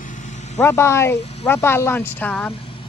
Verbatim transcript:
right by, right by lunchtime.